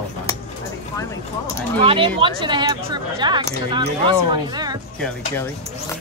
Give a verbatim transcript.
I didn't want you to have triple jacks because I was already there. Kelly, Kelly.